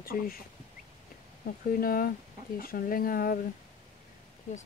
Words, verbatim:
Natürlich noch grüner, die ich schon länger habe. Hier ist